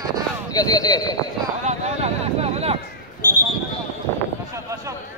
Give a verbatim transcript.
Sige, sige, sige.